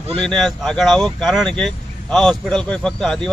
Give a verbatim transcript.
ભૂલીને આગળ આવો, કારણ કે આ હોસ્પિટલ કોઈ ફક્ત આદિવાસી